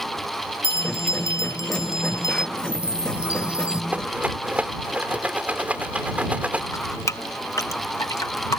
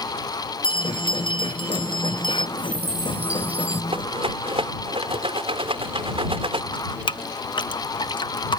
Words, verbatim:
(no speech)